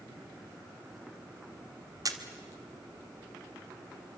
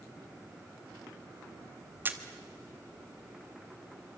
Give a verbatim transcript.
(no speech)